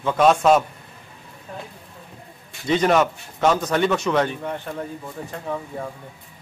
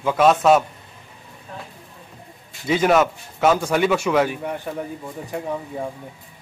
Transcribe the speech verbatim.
वकास साहब जी जनाब, काम तसल्ली बख्श हुआ है जी। माशाल्लाह जी, बहुत अच्छा काम किया आपने।